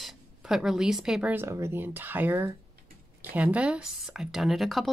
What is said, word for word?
put release papers over the entire canvas. I've done it a couple